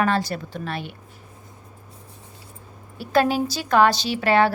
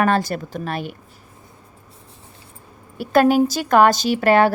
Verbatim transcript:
పురాణాలు చెబుతున్నాయి. ఇక్కడి నుంచి కాశీ, ప్రయాగ